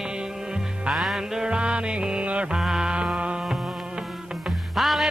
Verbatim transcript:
and running around.